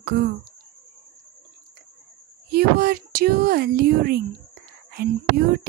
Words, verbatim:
go. You are too alluring and beautiful